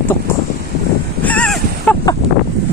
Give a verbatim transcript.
TikTok.